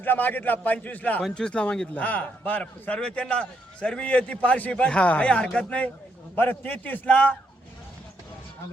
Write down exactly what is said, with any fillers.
मागितला पंचवीस ला पंचवीस ला मागितला. हा बरं सर्व त्यांना सर्व येते पारशी पण काही हरकत नाही. बरं तेहतीस ला